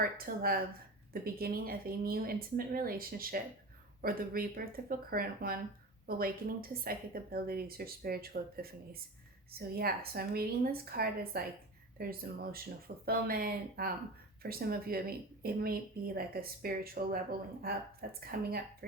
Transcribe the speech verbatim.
heart to love, the beginning of a new intimate relationship, or the rebirth of a current one, awakening to psychic abilities or spiritual epiphanies. So yeah, so I'm reading this card as like there's emotional fulfillment. Um, for some of you, it may, it may be like a spiritual leveling up that's coming up for